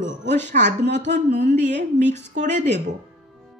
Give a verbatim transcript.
ও স্বাদ মতো নুন দিয়ে মিক্স করে দেব।